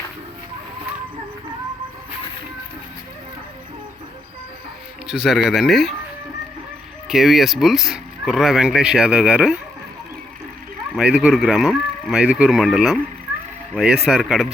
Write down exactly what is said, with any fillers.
చూసారు కదండి, KVS bulls కుర్రా వెంకటేష్ యాదవ్ గారు, మైదుకూరు గ్రామం, మైదుకూరు మండలం, వైఎస్ఆర్ కడప